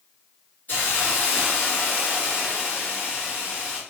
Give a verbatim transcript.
(no speech)